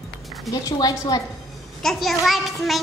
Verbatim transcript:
Get your wipes what? Get your wipes, my